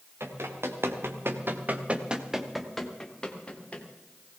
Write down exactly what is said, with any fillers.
(no speech)